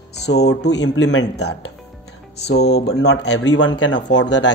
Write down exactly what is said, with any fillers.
So to implement that, so but not everyone can afford that